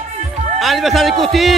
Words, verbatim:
Aniversário curtido.